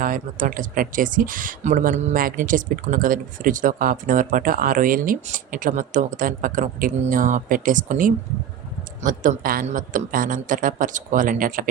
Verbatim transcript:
Oil మొత్తం అట్లా spread చేసి ఇప్పుడు మనం మ్యాగ్నేట్ చేసి పెట్టుకున్నాం కదండి ఫ్రిడ్జ్లో ఒక హాఫ్ అన్ అవర్ పాటు ఆ రొయ్యల్ని ఇట్లా మొత్తం ఒకదాని పక్కన ఒకటి పెట్టేసుకుని మొత్తం ప్యాన్ మొత్తం ప్యాన్ అంతటా పరుచుకోవాలండి. అట్లా